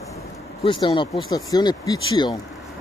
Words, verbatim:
Questa è una postazione P C O.